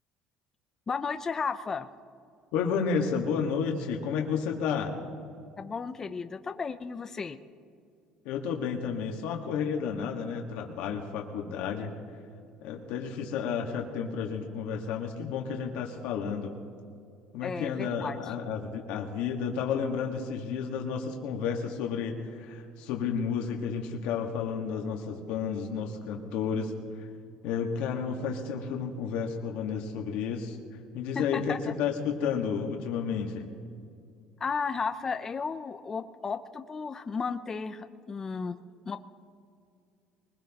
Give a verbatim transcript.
Boa noite, Rafa. Oi, Vanessa, boa noite. Como é que você tá? Tá bom, querido? Eu tô bem, e você? Eu tô bem também. Só uma correria danada, né? Trabalho, faculdade. É até difícil achar tempo para a gente conversar, mas que bom que a gente está se falando. Como é que É anda verdade. a, a vi- a vida? Eu estava lembrando esses dias das nossas conversas sobre, sobre música. A gente ficava falando das nossas bandas, dos nossos cantores. É, caramba, faz tempo que eu não converso com a Vanessa sobre isso. Me diz aí, o que é que você está escutando ultimamente? Ah, Rafa, eu op- opto por manter um- uma